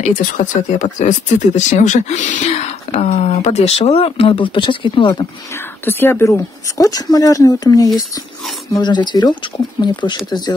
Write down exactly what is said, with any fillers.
эти сухоцветы, я под, цветы точнее уже э, подвешивала. Надо было перчатки, ну ладно. То есть я беру скотч малярный, вот у меня есть. Можно взять веревочку, мне проще это сделать.